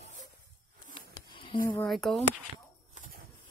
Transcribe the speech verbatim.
Anywhere I go,